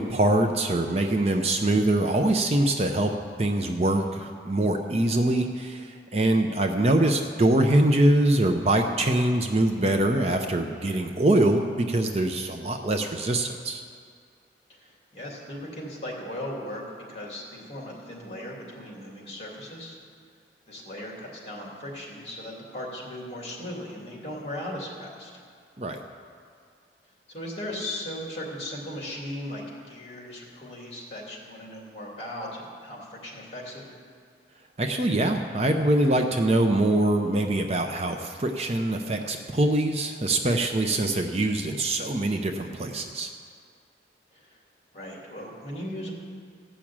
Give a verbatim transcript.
parts or making them smoother always seems to help things work more easily. And I've noticed door hinges or bike chains move better after getting oiled because there's a lot less resistance. Yes, lubricants like oil work because they form a thin layer between moving surfaces. This layer cuts down on friction so that the parts move more smoothly and they don't wear out as fast. Right. So is there a cer- certain simple machine like gears or pulleys that you want to know more about and how friction affects it? Actually, yeah, I'd really like to know more maybe about how friction affects pulleys, especially since they're used in so many different places. Right. Well, when you use